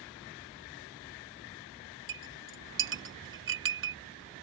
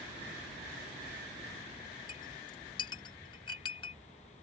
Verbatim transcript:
(no speech)